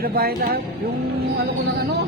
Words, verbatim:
Nabayad lahat yung ano ko ng ano.